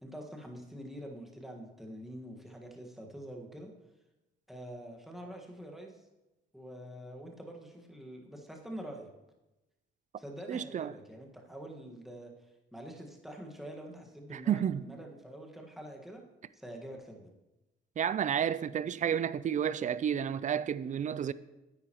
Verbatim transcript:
انت اصلا حمستني ليه لما قلت لي عن التنانين وفي حاجات لسه هتظهر وكده. آه فانا هروح اشوفه يا ريس. و... وانت برضو شوف ال... بس هستنى رايك. صدقني قشطة. هيعجبك يعني. انت حاول ده، معلش تستحمل شويه لو انت حسيت بالملل بالملل في اول كام حلقه كده، بس هيعجبك صدقني. يا عم انا عارف انت مفيش حاجه منك هتيجي وحشه، اكيد انا متاكد من النقطه زي